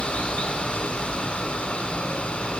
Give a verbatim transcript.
(no speech)